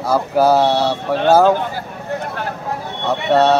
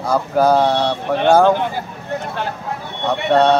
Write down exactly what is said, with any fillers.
आपका पगड़ाव, आपका